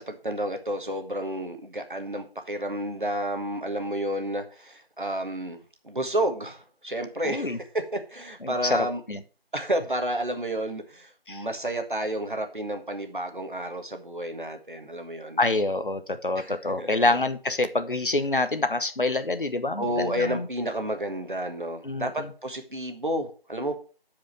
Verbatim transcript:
pagtanong ito sobrang gaan ng pakiramdam, alam mo 'yun, um, busog siyempre Uy, ang sarap para niyan. para alam mo 'yun, masaya tayong harapin ang panibagong araw sa buhay natin, alam mo 'yun? Ay, oo, totoo, totoo. Kailangan kasi paggising natin naka-smile agad, eh, 'di ba? Oo, Maganda ayan ang 'yun. pinakamaganda 'no, dapat Mm. positibo, alam mo